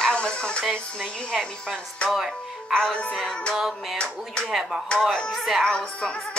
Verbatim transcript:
I must confess, man, you had me from the start. I was in love, man. Ooh, you had my heart. You said I was something